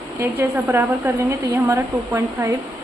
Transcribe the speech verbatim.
एक जैसा बराबर कर लेंगे तो ये हमारा टू पॉइंट फाइव